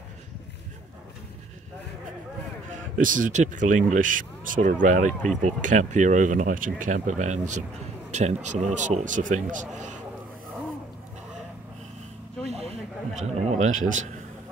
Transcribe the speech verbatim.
This is a typical English sort of rally. People camp here overnight in camper vans and tents and all sorts of things. I don't know what that is.